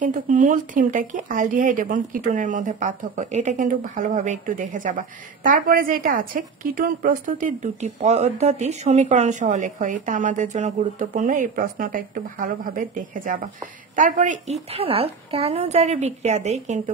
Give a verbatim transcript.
কিন্তু মূল থিমটা কি অ্যালডিহাইড এবং কিটোনের মধ্যে পার্থক্য, এটা কিন্তু ভালোভাবে একটু দেখে যাবা। তারপরে যেটা আছে কিটোন প্রস্তুতির দুটি পদ্ধতি সমীকরণ সহ লেখা, এটা আমাদের জন্য গুরুত্বপূর্ণ, এই প্রশ্নটা একটু ভালোভাবে দেখে যাবা। তারপরে ইথানল কেন জারি বিক্রিয়া দেয় কিন্তু